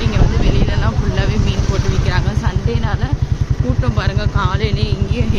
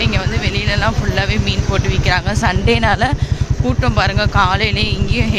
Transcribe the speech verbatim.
இங்கே வந்து வெளியிலலாம் ஃபுல்லாகவே மீன் போட்டு விற்கிறாங்க. சண்டேனால கூட்டம் பாருங்கள். காலையிலே இங்கேயும்